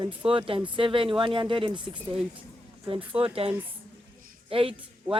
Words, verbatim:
twenty-four times seven, one hundred sixty-eight. twenty-four times eight, one